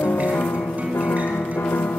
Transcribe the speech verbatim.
(no speech)